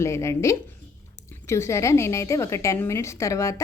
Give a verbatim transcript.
లేదండి. చూసారా, నేనైతే ఒక టెన్ మినిట్స్ తర్వాత